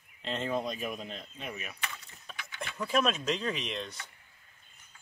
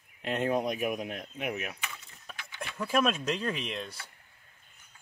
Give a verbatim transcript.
And he won't let go of the net. There we go. Look how much bigger he is.